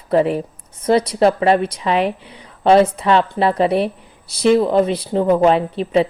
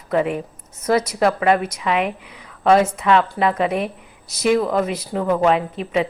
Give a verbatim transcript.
करें, स्वच्छ कपड़ा बिछाएं और स्थापना करें शिव और विष्णु भगवान की प्रतिमा।